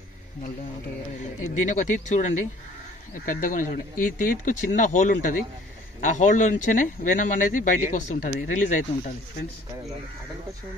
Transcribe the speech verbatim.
దీని ఒక తీత్ చూడండి, పెద్దగా చూడండి. ఈ తీత్కు చిన్న హోల్ ఉంటుంది, ఆ హోల్ నుంచేనే వెనం అనేది బయటికి వస్తుంటుంది, రిలీజ్ అవుతుంటుంది ఫ్రెండ్స్.